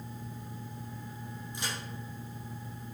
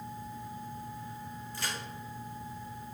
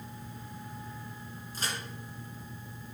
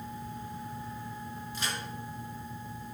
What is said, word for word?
(no speech)